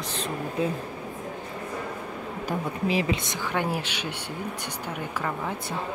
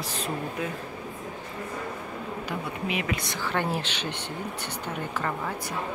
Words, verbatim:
Посуды. Там вот мебель, сохранившаяся. Видите, старые кровати.